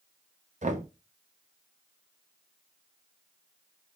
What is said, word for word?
(no speech)